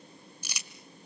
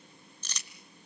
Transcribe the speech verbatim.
(no speech)